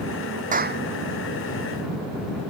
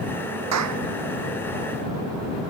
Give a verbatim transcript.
(no speech)